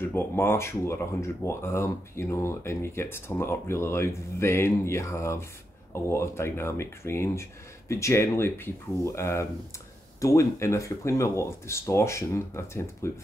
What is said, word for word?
watt Marshall or a one hundred watt amp, you know, and you get to turn it up really loud, then you have a lot of dynamic range. But generally people um, don't, and if you're playing with a lot of distortion, I tend to play with